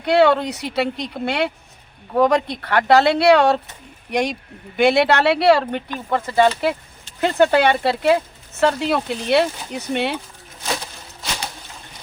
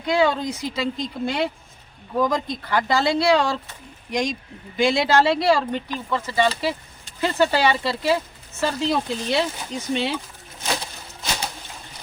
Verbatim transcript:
के और इसी टंकी में गोबर की खाद डालेंगे और यही बेले डालेंगे और मिट्टी ऊपर से डाल के फिर से तैयार करके सर्दियों के लिए इसमें